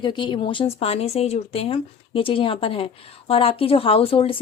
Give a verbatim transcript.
क्योंकि इमोशंस पानी से ही जुड़ते हैं, ये चीज़ यहाँ पर है। और आपकी जो हाउस होल्ड